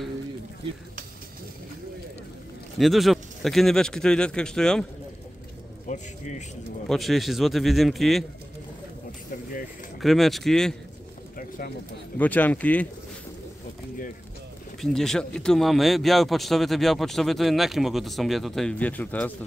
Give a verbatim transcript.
Niedużo. Takie nyweczki to ile kosztują? Po trzydzieści złotych. Po trzydzieści złotych. Wiedymki? Po czterdzieści. Krymeczki? Tak samo po czterdzieści. Bocianki? Po pięćdziesiąt. pięćdziesiąt. I tu mamy białe pocztowe. Te białe pocztowe to jednaki mogą to są, ja tutaj wieczór teraz.